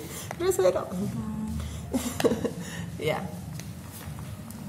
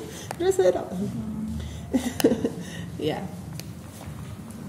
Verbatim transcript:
Yes, I don't. Yeah.